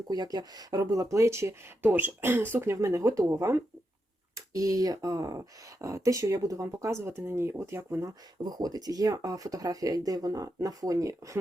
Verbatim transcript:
як я робила плечі. Тож, сукня в мене готова. І а, те, що я буду вам показувати на ній, от як вона виходить. Є а, фотографія, де вона на фоні